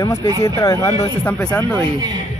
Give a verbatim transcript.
Vemos que seguir trabajando, esto está empezando y